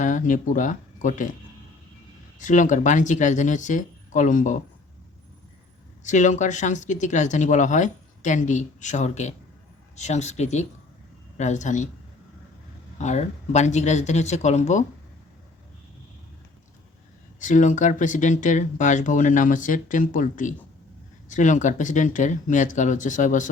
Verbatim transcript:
নেপুরা কোটে। শ্রীলঙ্কার বাণিজ্যিক রাজধানী হচ্ছে কলম্বো। শ্রীলঙ্কার সাংস্কৃতিক রাজধানী বলা হয় ক্যান্ডি শহরকে সাংস্কৃতিক রাজধানী, আর বাণিজ্যিক রাজধানী হচ্ছে কলম্বো। শ্রীলঙ্কার প্রেসিডেন্টের বাসভবনের নাম হচ্ছে টেম্পল ট্রি। শ্রীলঙ্কার প্রেসিডেন্টের মেয়াদকাল হচ্ছে ছয় বছর।